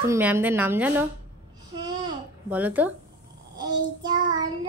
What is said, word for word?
তুমি ম্যামদের নাম জানো? হ্যাঁ, বলো তো। এইটা